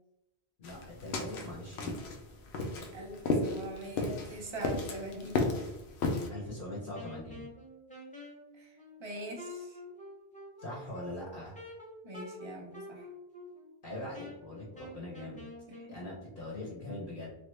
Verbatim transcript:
لا اتابعه ماشي. ألف وسبعمية تسعة وثمانين ألف وسبعمية تسعة وثمانين ماشي. صح ولا لا؟ ماشي يا عم صح. عيب عليك، بقولك ربنا جامد. انا في التواريخ جامد بجد.